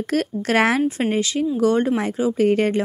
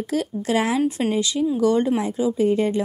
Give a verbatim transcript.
grand finishing gold micro ப்ளீடட்ல